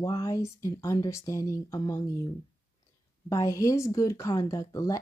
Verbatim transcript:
wise and understanding among you. By his good conduct let